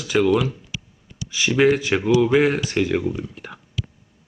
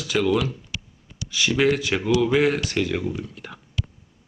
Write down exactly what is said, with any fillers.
제곱은 십의 제곱의 세제곱입니다.